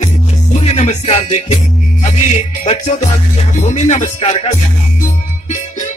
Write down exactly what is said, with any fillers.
सूर्य नमस्कार देखें। अभी बच्चों द्वारा भूमि नमस्कार का ध्यान